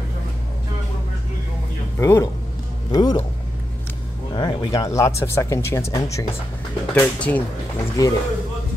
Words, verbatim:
Brutal. Brutal. All right, we got lots of second chance entries. thirteen. Let's get it.